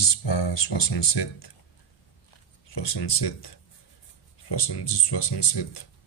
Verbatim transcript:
pas soixante-sept, soixante-sept, soixante-dix, soixante-sept,